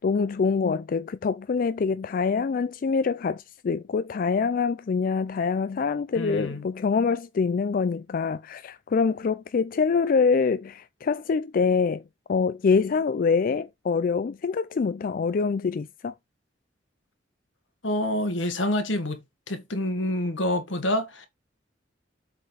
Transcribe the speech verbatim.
너무 좋은 것 같아요. 그 덕분에 되게 다양한 취미를 가질 수도 있고, 다양한 분야, 다양한 사람들을 음, 뭐 경험할 수도 있는 거니까. 그럼 그렇게 첼로를 켰을 때, 어, 예상 외의 어려움, 생각지 못한 어려움들이 있어? 어, 예상하지 못했던 것보다